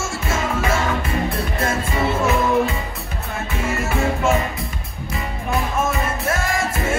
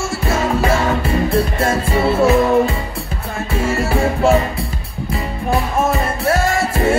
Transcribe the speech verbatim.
Come down to the dance floor. I need a grip up. Come on and dance.